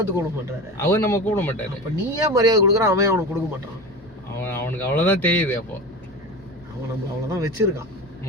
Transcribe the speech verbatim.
கொடுக்க மாட்டாரு, அவர் நம்ம கூப்பிட மாட்டாரு. அப்ப நீ ஏன் மரியாதை கொடுக்குற, அவன் அவனுக்கு கொடுக்க மாட்டான். அவன் அவனுக்கு அவ்வளவுதான் தெரியுது. அப்போ அவன் நம்ம அவ்வளவுதான் வச்சிருக்கான்.